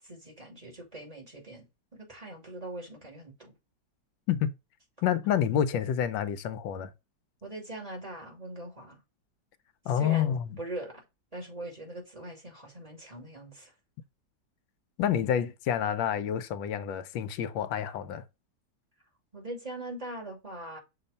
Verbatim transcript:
自己感觉就北美这边那个太阳不知道为什么感觉很毒。那那你目前是在哪里生活的？我在加拿大温哥华，虽然哦，不热啦，但是我也觉得那个紫外线好像蛮强的样子。那你在加拿大有什么样的兴趣或爱好呢？我在加拿大的话，